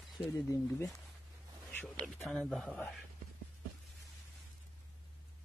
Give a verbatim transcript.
Söylediğim gibi şurada bir tane daha var.